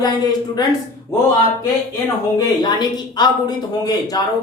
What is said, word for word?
जाएंगे स्टूडेंट्स, वो आपके इन होंगे यानी कि अगुणित होंगे, चारों